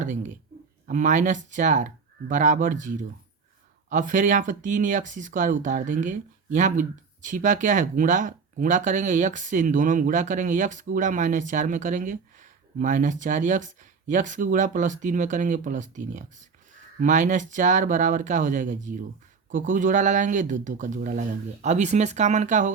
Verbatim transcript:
देंगे। अब माइनस चार बराबर जीरो। अब फिर यहाँ पर तीन एक्स स्क्वायर उतार देंगे। यहाँ छिपा क्या है, गुणा गुणा करेंगे यक्स से, इन दोनों में गुणा करेंगे। यक्स का गुणा माइनस चार में करेंगे माइनस चार यक्स, यक्स का गुणा प्लस तीन में करेंगे प्लस तीन यक्स। माइनस चार बराबर क्या हो जाएगा जीरो। को को जोड़ा लगाएंगे, दो दो का जोड़ा लगाएंगे। अब इसमें से कॉमन क्या होगा,